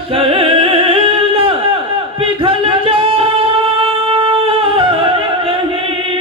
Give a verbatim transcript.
करना पिघल जा